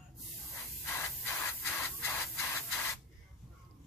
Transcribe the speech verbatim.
(no speech)